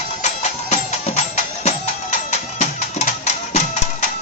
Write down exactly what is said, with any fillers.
(no speech)